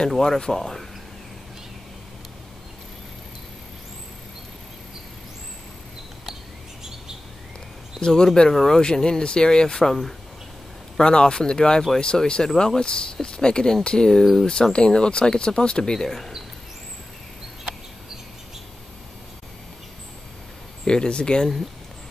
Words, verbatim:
and waterfall. There's a little bit of erosion in this area from runoff from the driveway, so we said, well, let's let's make it into something that looks like it's supposed to be there. Here it is again.